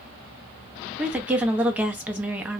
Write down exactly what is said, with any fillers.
With a given a little gasp as Mary Arm